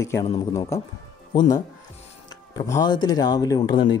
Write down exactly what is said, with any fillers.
ഇതൊക്കെയാണെന്ന് നമുക്ക് നോക്കാം. ഒന്ന്, പ്രഭാതത്തിൽ രാവിലെ ഉണർന്നെണീ